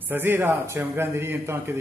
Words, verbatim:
Stasera c'è un grande rio in Tonche